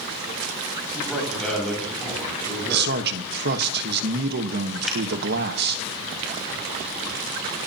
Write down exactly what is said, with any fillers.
The sergeant thrust his needle gun through the glass.